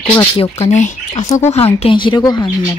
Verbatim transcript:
ごがつよっかね、朝ごはん兼昼ごはんになり